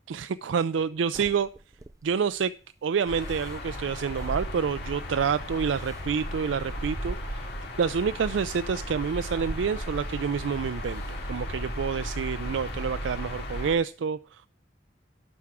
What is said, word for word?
Cuando yo sigo, yo no sé, obviamente hay algo que estoy haciendo mal, pero yo trato y la repito y la repito. Las únicas recetas que a mí me salen bien son las que yo mismo me invento. Como que yo puedo decir, no, esto le va a quedar mejor con esto.